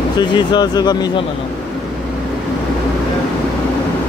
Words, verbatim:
这汽车是关闭车门了。